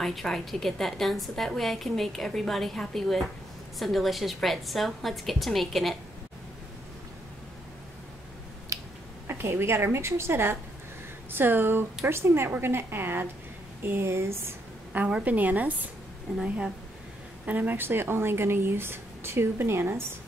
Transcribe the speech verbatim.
I try to get that done so that way I can make everybody happy with some delicious bread. So let's get to making it. Okay, we got our mixture set up. So first thing that we're going to add is our bananas, and I have, and I'm actually only going to use two bananas.